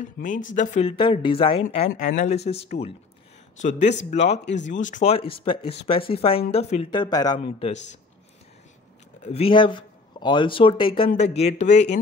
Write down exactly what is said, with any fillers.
means the filter design and analysis tool. So this block is used for spe specifying the filter parameters. We have also taken the gateway in